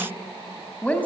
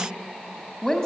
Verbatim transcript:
Wind